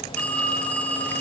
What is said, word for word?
(no speech)